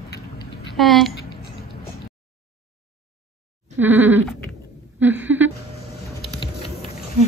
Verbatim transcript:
Hi. Mm-hmm.